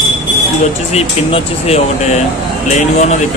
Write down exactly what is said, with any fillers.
ఇది వచ్చేసి పిన్ వచ్చేసి ఒకటి ప్లెయిన్గా ఉన్నది